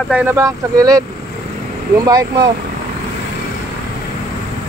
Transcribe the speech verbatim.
Tayo na ba sa gilid? Yung bike mo.